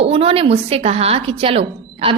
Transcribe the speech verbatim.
उन्होंने मुझसे कहा कि चलो अब